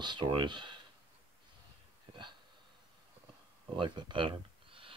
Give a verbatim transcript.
stories. Yeah, I like that pattern.